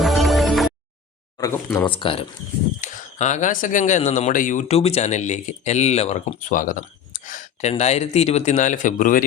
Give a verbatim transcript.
നമസ്കാരം. ആകാശഗംഗ എന്ന നമ്മുടെ യൂട്യൂബ് ചാനലിലേക്ക് എല്ലാവർക്കും സ്വാഗതം. രണ്ടായിരത്തി ഇരുപത്തിനാല് ഫെബ്രുവരി